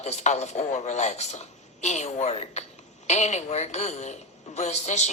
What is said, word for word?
this olive oil relaxer. It work. And it work good. But since you